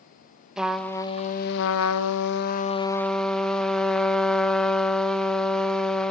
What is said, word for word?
(no speech)